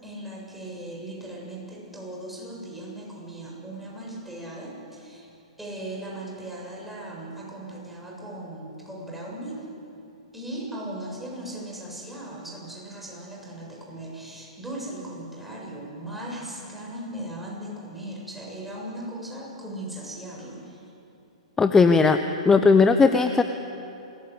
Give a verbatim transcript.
en la que literalmente todos los días me comía una malteada. Eh, la malteada la acompañaba con, con brownie y aún así a mí no se me saciaba, o sea, no se me saciaban las ganas de comer dulce, al contrario, más ganas me daban de comer, o sea, era una cosa como insaciable. Ok, mira, lo primero que tienes que